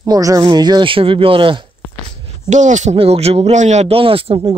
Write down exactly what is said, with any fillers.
Może w niedzielę się wybiorę. Do następnego grzybobrania, do następnego